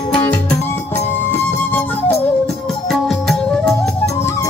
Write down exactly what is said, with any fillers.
(no speech)